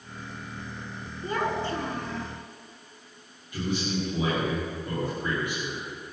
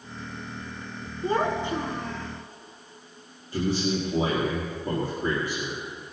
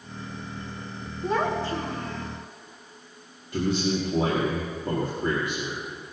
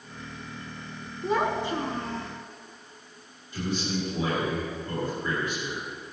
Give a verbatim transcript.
Yoka. To listen politely, but with greater spirit.